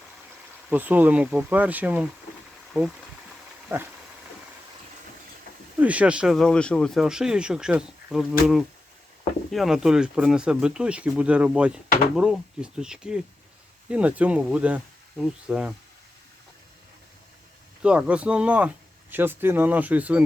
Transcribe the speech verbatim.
Посолимо по першому. Оп. Ну і ще ще залишилося ошийочок, зараз розберу. І Анатолійович принесе биточки, буде рубати ребро, кісточки. І на цьому буде усе. Так, основна частина нашої свинки